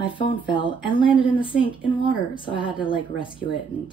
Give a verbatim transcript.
My phone fell and landed in the sink in water, so I had to like rescue it and